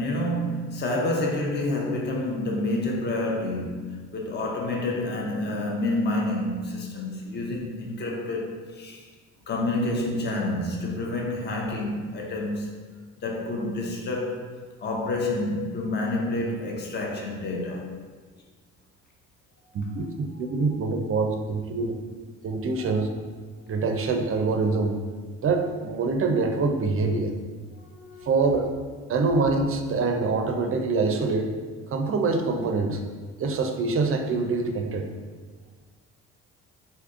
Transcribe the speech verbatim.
You know, cybersecurity has become the major priority with automated and uh, min- mining systems using encrypted communication channels to prevent hacking attempts that could disrupt operation to manipulate extraction data. Typically protocols include intuitions detection algorithm that monitor network behavior for anomalies and automatically isolate compromised components if suspicious activity is detected.